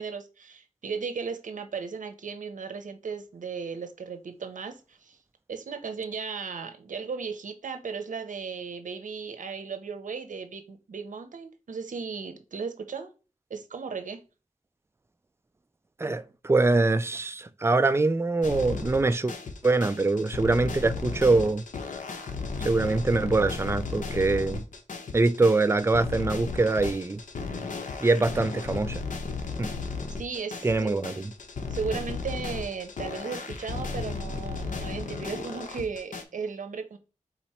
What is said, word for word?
géneros. Fíjate que las que me aparecen aquí en mis más recientes, de las que repito más, es una canción ya, ya algo viejita, pero es la de Baby I Love Your Way de Big, Big Mountain. No sé si la has escuchado. Es como reggae. Eh, pues ahora mismo no me suena, pero seguramente la escucho, seguramente me puede sonar, porque he visto, él acaba de hacer una búsqueda y, y es bastante famosa. Sí, es, tiene muy buena pinta. Seguramente te habrás escuchado, pero no, no identificas como que el hombre